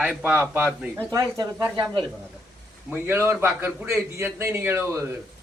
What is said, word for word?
काय पा पाहत नाही. जाम झाली पण आता मग येळावर भाकर कुठे येते? येत नाही ना येळावर.